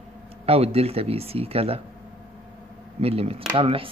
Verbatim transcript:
او الدلتا بي سي كذا مليمتر. تعالوا نحسب